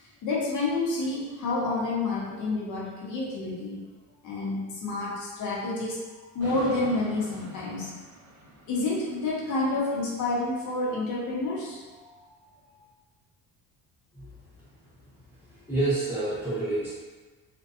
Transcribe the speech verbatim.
That's when you see how online marketing reward creativity and smart strategies more than money sometimes. Isn't that kind of inspiring for entrepreneurs? Yes, uh, totally.